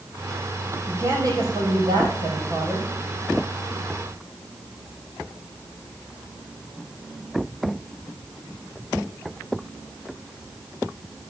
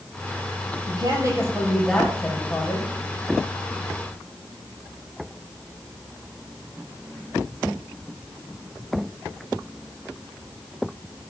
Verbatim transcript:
You can't make us believe that, said her father.